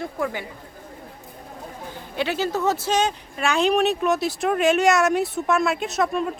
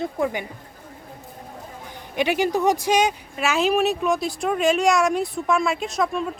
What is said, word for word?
যোগ করবেন। এটা কিন্তু হচ্ছে Rahimoni cloth store, railway আরামিন super market, shop number